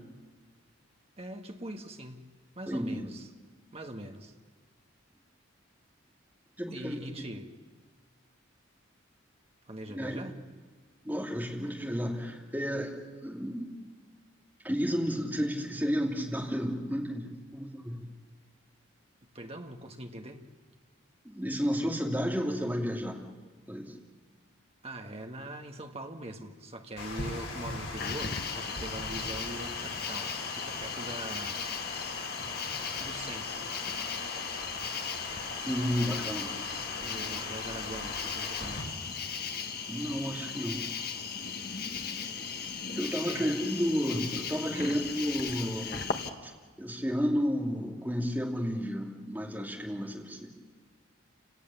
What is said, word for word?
É tipo isso, sim. Mais Sim. ou menos. Mais ou menos. Tipo, E, e te planeja é, viajar? gosto, eu achei muito de viajar. É, e isso você disse que seria uma cidade muito. Perdão, não consegui entender. Isso na sua cidade ou você vai viajar? Por isso. Ah, é na, em São Paulo mesmo. Só que aí eu que moro no interior, eu vou pegar uma visão e ir na capital. Fica perto da, do centro. Hum, bacana. E é Jaraguá, não sei se você conhece. Não, acho que não. Eu tava querendo, eu tava querendo esse ano conhecer a Bolívia, mas acho que não vai ser possível.